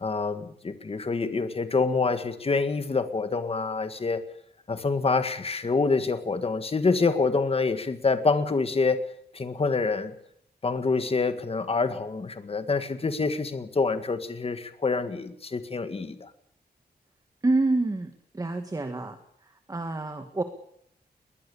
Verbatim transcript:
呃，就比如说有有些周末啊，去捐衣服的活动啊，一些呃分发食食物的一些活动。其实这些活动呢，也是在帮助一些贫困的人，帮助一些可能儿童什么的。但是这些事情做完之后，其实是会让你其实挺有意义的。嗯，了解了。呃，我